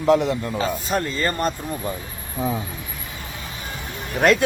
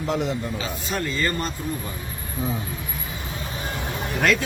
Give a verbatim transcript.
బాగాలేదంటాడు, అసలు ఏ మాత్రమూ బాగలేదు రైతు